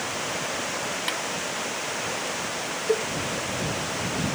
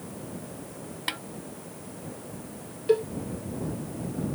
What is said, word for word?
(no speech)